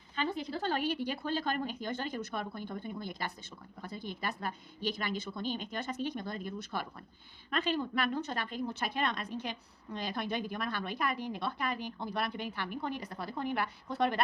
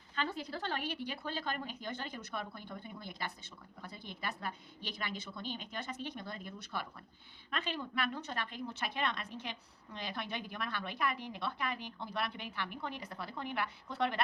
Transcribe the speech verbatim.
هنوز یکی دو تا لایه دیگه کل کارمون احتیاج داره که روش کار بکنیم تا بتونیم اون رو یک دستش بکنیم. به خاطر که یک دست و یک رنگش بکنیم احتیاج هست که یک مقدار دیگه روش کار بکنیم. من خیلی ممنون شدم، خیلی متشکرم از اینکه تا اینجای ویدیو منو همراهی کردین، نگاه کردین. امیدوارم که برید تمرین کنید، استفاده کنید و خودکار